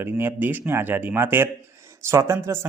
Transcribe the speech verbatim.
કરીને દેશની આઝાદી માટે સ્વતંત્ર